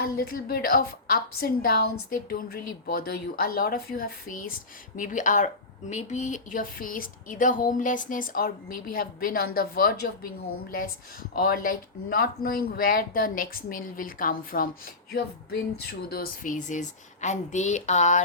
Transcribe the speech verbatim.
a little bit of ups and downs, they don't really bother you. A lot of you have faced, maybe are maybe you have faced either homelessness, or maybe have been on the verge of being homeless, or like not knowing where the next meal will come from. You have been through those phases, and they are